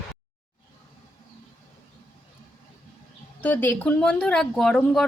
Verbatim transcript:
তো দেখুন বন্ধুরা, গরম গরম